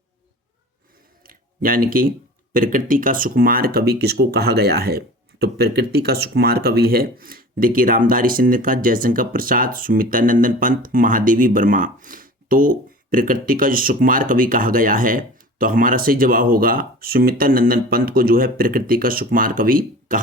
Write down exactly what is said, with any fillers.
यानी कि प्रकृति का सुकुमार कवि किसको कहा गया है? तो प्रकृति का सुकुमार कवि है, देखिए, रामधारी सिंह का, जयशंकर प्रसाद, सुमित्रा नंदन पंत, महादेवी वर्मा। तो प्रकृति का जो सुकुमार कवि कहा गया है, तो हमारा सही जवाब होगा सुमित्रा नंदन पंत को जो है प्रकृति का सुकुमार कवि कहा